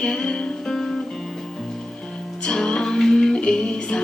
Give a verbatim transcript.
더 이상